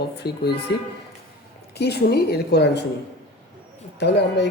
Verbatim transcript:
Of frequency কি শুনি, এর কোরআন শুনি। তাহলে আমরা